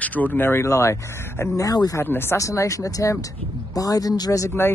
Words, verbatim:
extraordinary lie. And now we've had an assassination attempt, Biden's resignation.